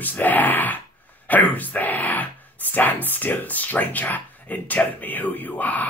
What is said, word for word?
Who's there? Who's there? Stand still, stranger, and tell me who you are.